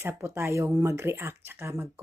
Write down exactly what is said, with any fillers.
Isa po tayong mag-react tsaka mag